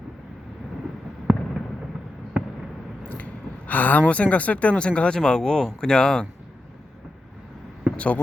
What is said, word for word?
아무 생각 쓸데없는 생각 하지 말고 그냥 저분